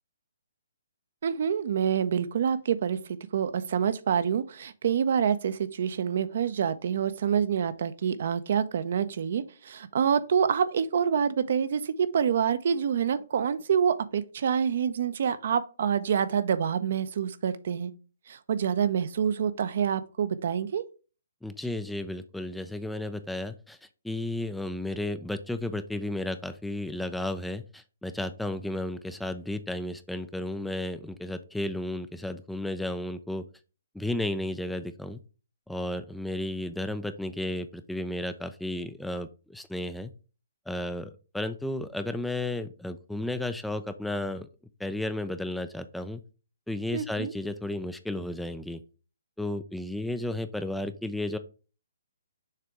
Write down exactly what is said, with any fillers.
हुँ, हुँ। मैं बिल्कुल आपकी परिस्थिति को अ, समझ पा रही हूँ। कई बार ऐसे सिचुएशन में फँस जाते हैं और समझ नहीं आता कि अ, क्या करना चाहिए। अ, तो आप एक और बात बताइए जैसे कि परिवार की जो है ना कौन-सी वो अपेक्षाएँ हैं जिनसे आप अ, ज़्यादा दबाव महसूस करते हैं और ज़्यादा महसूस होता है आपको बताएँगे? जी, जी, बिल्कुल। जैसे कि मैंने बताया कि अ, मेरे बच्चों के प्रति भी मेरा काफ़ी लगाव है। मैं चाहता हूँ कि मैं उनके साथ भी टाइम स्पेंड करूँ, मैं उनके साथ खेलूँ, उनके साथ घूमने जाऊँ, उनको भी नई-नई जगह दिखाऊँ। और मेरी धर्मपत्नी के प्रति भी मेरा काफ़ी अ, स्नेह है। अ, परंतु अगर मैं अ, घूमने का शौक अपना करियर में बदलना चाहता हूँ, तो ये हुँ, सारी हुँ। चीज़ें थोड़ी मुश्किल हो जाएँगी। तो ये जो है परिवार के लिए जो